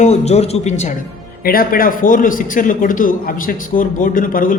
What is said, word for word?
జోరు చూపించాడు. ఎడాపెడా ఫోర్లు, సిక్సర్లు కొడుతూ అభిషేక్ స్కోర్ బోర్డును పరుగులు